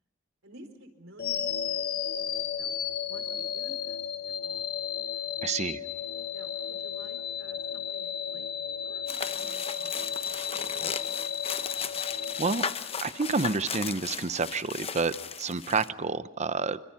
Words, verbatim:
And these take millions of years to form. So once we use them, they're gone. I see. Now, would you like uh, something explained more, or do you want to keep going? Well, I think I'm understanding this conceptually, but some practical uh,